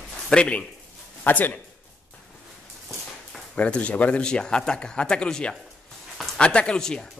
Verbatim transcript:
Dribbling. Azione. Guardate Lucia, guardate Lucia. Attacca, attacca Lucia. Attacca Lucia.